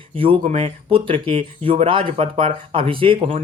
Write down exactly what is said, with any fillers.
योग में पुत्र के युवराज पद पर अभिषेक होने